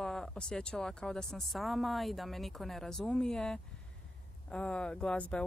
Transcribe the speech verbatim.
osjećala kao da sam sama i da me niko ne razumije. Glazba je